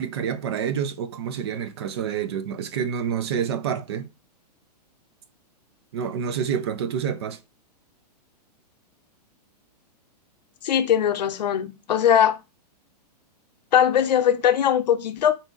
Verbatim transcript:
¿Aplicaría para ellos o cómo sería en el caso de ellos? No, es que no, no sé esa parte. No, no sé si de pronto tú sepas. Sí, tienes razón. O sea, tal vez sí afectaría un poquito,